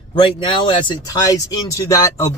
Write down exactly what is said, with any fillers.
right now as it ties into that of